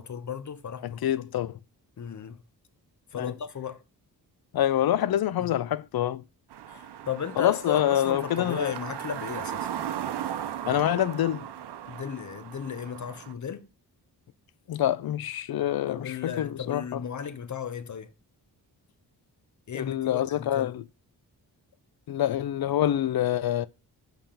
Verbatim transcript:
طول برضه فراح اكيد منضف. طبعا. امم أي. فنضفه بقى. ايوه الواحد لازم يحافظ على حاجته آه. طب انت خلاص اصلا آه، اصلا في لو كده الطبيعي أنا معاك لاب ايه اساسا؟ أنا معايا لاب دل. دل دل ايه، ما تعرفش موديل؟ لا مش آه، طب مش فاكر ال... طب بصراحة. المعالج بتاعه ايه طيب؟ ايه ام تي ال- ولا قصدك ام على كام؟ ال- لا اللي هو